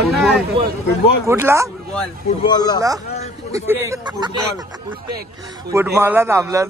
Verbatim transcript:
football कुठला फुटबॉलला फुटबॉलला थांबला